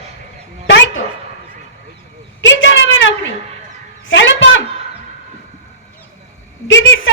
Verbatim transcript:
তাই তো কি চালাবেন আপনি? সেলো পাম্প দিদি